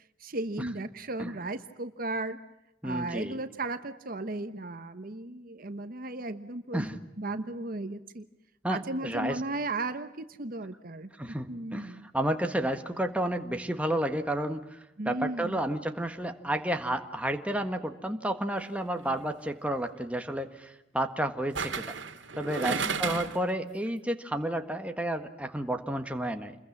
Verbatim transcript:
সেই induction, rice cooker আ হুম, জি। এগুলো ছাড়া তো চলেই না। আমি এ মনে হয় একদম প্রযুক্তি বান্ধব হয়ে গেছি। আ মাঝে, মাঝে রাইস মনে হয় আরো কিছু দরকার। হুম, আমার কাছে রাইস কুকারটা অনেক বেশি ভালো লাগে। কারণ ব্যাপারটা হুম, হলো আমি যখন আসলে আগে হা হাঁড়িতে রান্না করতাম তখন আসলে আমার বারবার চেক করা লাগতো যে আসলে ভাতটা হয়েছে কিনা। তবে রাইস কুকার হওয়ার পরে এই যে ঝামেলাটা এটা আর এখন বর্তমান সময়ে নাই।